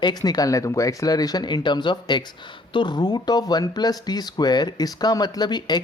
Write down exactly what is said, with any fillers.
X निकालना है तुमको, acceleration in terms of x. तो root of one plus T square, इसका मतलब ही एक्स